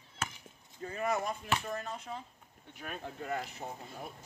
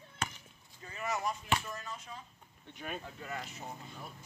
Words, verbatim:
Yo, you know what I want from the store right now, Sean? A drink? A good ass chocolate milk.